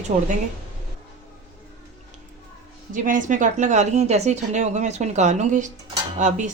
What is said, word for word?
छोड़ देंगे जी। मैंने इसमें कट लगा लिए हैं, जैसे ही ठंडे हो गए मैं इसको निकाल लूँगी। आप भी